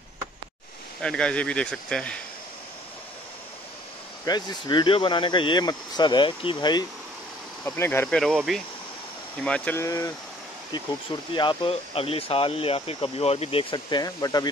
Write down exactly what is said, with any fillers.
And guys ये भी देख सकते हैं। गाइस इस वीडियो बनाने का ये मकसद है कि भाई अपने घर पे रहो, अभी हिमाचल की खूबसूरती आप अगली साल या फिर कभी और भी देख सकते हैं, बट अभी